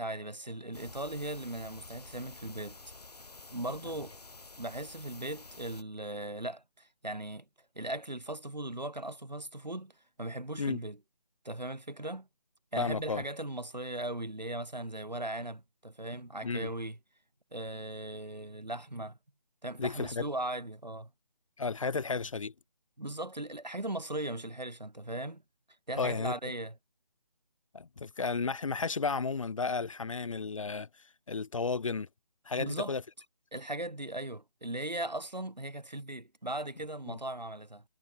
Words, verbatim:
عادي، بس ال- الإيطالي هي اللي من- مستحيل تتعمل في البيت برضو. بحس في البيت ال- لا يعني الأكل الفاست فود اللي هو كان أصله فاست فود ما بحبوش في امم. البيت. أنت فاهم الفكرة؟ يعني أحب فاهمك اه. الحاجات المصرية أوي اللي هي مثلا زي ورق عنب، أنت فاهم، امم. عكاوي، آه، لحمة، تمام، ليك في لحمة الحاجات، مسلوقة عادي، اه. آه، الحاجات الحرشة دي. بالظبط، ال- الحاجات المصرية مش الحرشة، أنت فاهم، هي اه الحاجات يعني العادية. تفك- المح- المحاشي بقى عموما بقى الحمام ال- الطواجن، الحاجات دي تاكلها في بالظبط، البيت. الحاجات دي أيوه اللي هي أصلا هي كانت في البيت، بعد كده المطاعم عملتها.